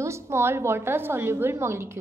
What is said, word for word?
Use small water-soluble molecules.